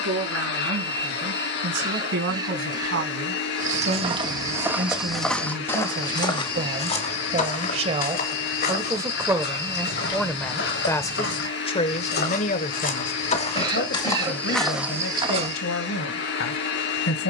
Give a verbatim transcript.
Go around the paper and select the articles of pottery, stone tools, instruments, and utensils made of bone, horn, shell, articles of clothing and ornament, baskets, trays, and many other things. We tell the people to bring them the next day to our room.